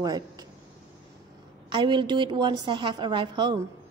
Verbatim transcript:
work. I will do it once I have arrived home.